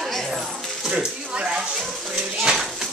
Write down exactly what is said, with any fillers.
Do you like that?